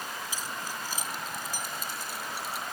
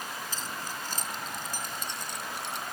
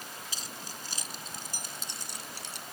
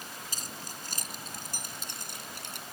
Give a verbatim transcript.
(no speech)